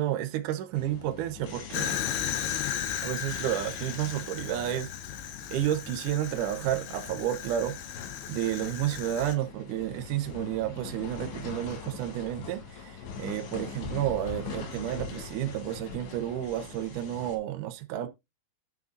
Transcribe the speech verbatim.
No, este caso genera impotencia porque a veces las mismas autoridades, ellos quisieran trabajar a favor, claro, de los mismos ciudadanos, porque esta inseguridad pues se viene repitiendo muy constantemente. Eh, por ejemplo, el, el tema de la presidenta, pues aquí en Perú hasta ahorita no, no se, ca-